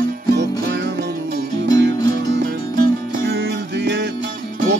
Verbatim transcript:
koklayan olur bir tanem gül diye.